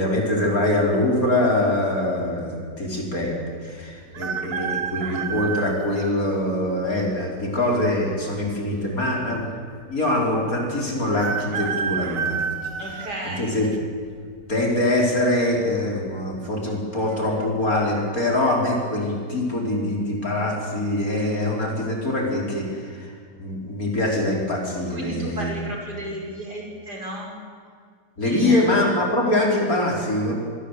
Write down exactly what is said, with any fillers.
Ovviamente se vai al Louvre ti ci perdi, e, e quindi oltre a quello eh, di cose sono infinite, ma io amo tantissimo l'architettura di Parigi, okay. Tende a essere eh, forse un po' troppo uguale, però a me quel tipo di, di, di palazzi è un'architettura che, che mi piace da impazzire. Quindi tu parli proprio delle viette, no? Le vie, ma, ma proprio anche i palazzi.